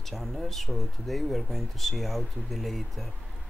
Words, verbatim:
channel. So today we are going to see how to delete uh,